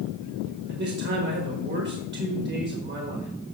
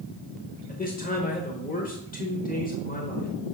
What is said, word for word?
At this time, I had the worst two days of my life.